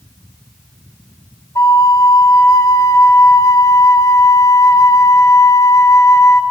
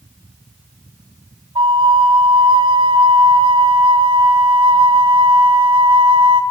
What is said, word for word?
(no speech)